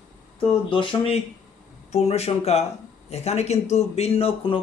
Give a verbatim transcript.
তো দশমিক পূর্ণ সংখ্যা এখানে কিন্তু ভিন্ন কোনো